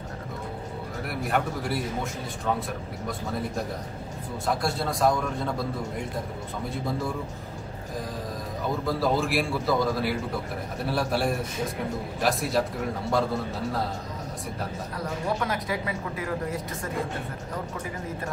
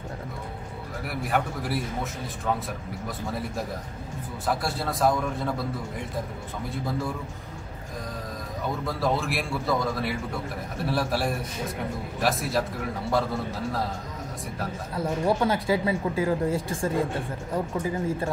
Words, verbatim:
ಅದೇ we have to be very emotionally strong sir. Big boss ಮನೇಲಿದ್ದಾಗ so ಸಾಕಷ್ಟು ಜನ ಸಾವಿರಾರು ಜನ ಬಂದು ಹೇಳ್ತಾ ಇರ್ತಾರೆ. ಸ್ವಾಮೀಜಿ ಬಂದವರು ಅವ್ರು ಬಂದು ಅವ್ರಿಗೇನು ಗೊತ್ತೋ ಅವ್ರು ಅದನ್ನು ಹೇಳ್ಬಿಟ್ಟು ಹೋಗ್ತಾರೆ. ಅದನ್ನೆಲ್ಲ ತಲೆ ಕೆಡಿಸ್ಕೊಂಡು ಜಾಸ್ತಿ ಜಾತಕಗಳು ನಂಬಾರ್ದು ಅನ್ನೋದು ನನ್ನ ಸಿದ್ಧಾಂತ. ಅಲ್ಲ, ಅವ್ರು ಓಪನ್ ಆಗಿ ಸ್ಟೇಟ್ಮೆಂಟ್ ಕೊಟ್ಟಿರೋದು ಎಷ್ಟು ಸರಿ ಅಂತ ಸರ್? ಅವ್ರು ಕೊಟ್ಟಿರೋದು ಈ ಥರ